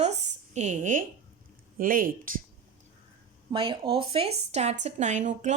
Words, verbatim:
was a late. My office starts at nine o'clock.